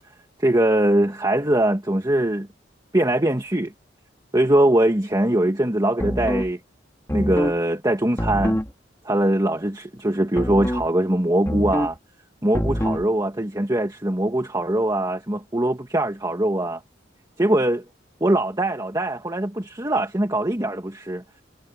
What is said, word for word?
这个孩子啊，总是变来变去，所以说我以前有一阵子老给他带那个带中餐，他的老是吃，就是比如说我炒个什么蘑菇啊，蘑菇炒肉啊，他以前最爱吃的蘑菇炒肉啊，什么胡萝卜片儿炒肉啊，结果我老带老带，后来他不吃了，现在搞得一点儿都不吃。